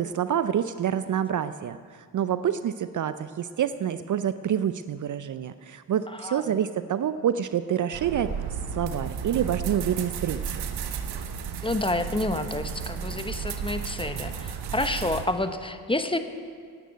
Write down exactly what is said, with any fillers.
слова в речь для разнообразия. Но в обычных ситуациях, естественно, использовать привычные выражения. Вот все зависит от того, хочешь ли ты расширять словарь или важнее уверенность в речи. Ну да, я поняла, то есть как бы зависит от моей цели. Хорошо, а вот если